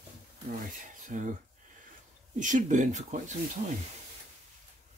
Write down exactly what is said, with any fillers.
Right, so it should burn for quite some time.